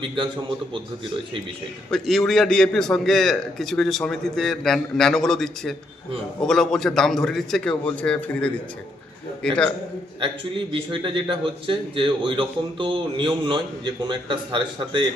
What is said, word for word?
বিজ্ঞানসম্মত পদ্ধতি রয়েছে এই বিষয়টা। ইউরিয়া ডিএপির সঙ্গে কিছু কিছু সমিতিতে ন্যানোগুলো দিচ্ছে, ওগুলো বলছে দাম ধরে দিচ্ছে, কেউ বলছে ফ্রিতে দিচ্ছে। এটা অ্যাকচুয়ালি বিষয়টা যেটা হচ্ছে যে ওই রকম তো নিয়ম নয় যে কোনো একটা সারের সাথে